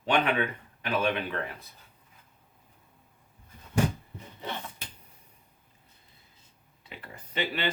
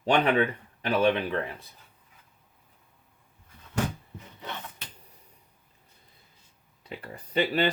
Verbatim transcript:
one hundred eleven grams. Take our thickness.